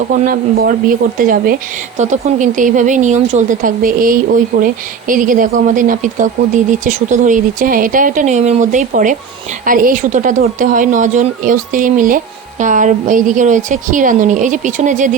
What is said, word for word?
যতক্ষণ না বর বিয়ে করতে যাবে ততক্ষণ কিন্তু এইভাবেই নিয়ম চলতে থাকবে, এই ওই করে। এইদিকে দেখো আমাদের নাপিত কাকু দিয়ে দিচ্ছে, সুতো ধরিয়ে দিচ্ছে। হ্যাঁ, এটা একটা নিয়মের মধ্যেই পড়ে। আর এই সুতোটা ধরতে হয় নজন এও স্ত্রী মিলে। আর এইদিকে রয়েছে ক্ষীর রাঁধুনি। এই যে পিছনে যে